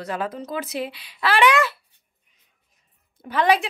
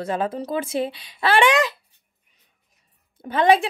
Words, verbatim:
জ্বালাতন করছে। আরে ভাল লাগছে